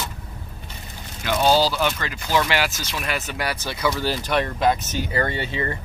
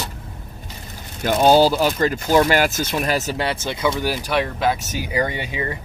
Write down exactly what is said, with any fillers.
Got all the upgraded floor mats. This one has the mats that cover the entire back seat area here.